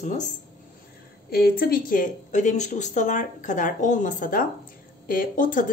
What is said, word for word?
E, tabii ki Ödemişli ustalar kadar olmasa da e, o tadı